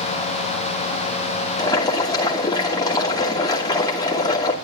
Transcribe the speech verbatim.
(no speech)